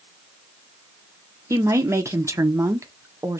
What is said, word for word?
He might make him turn monk or